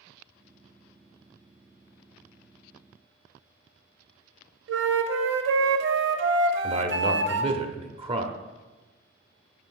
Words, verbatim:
And I have not committed any crime.